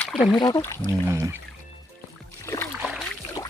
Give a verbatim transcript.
Mira, mira acá. Mm.